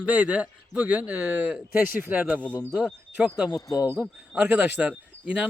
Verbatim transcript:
Bey de bugün e, teşriflerde bulundu. Çok da mutlu oldum. Arkadaşlar inanın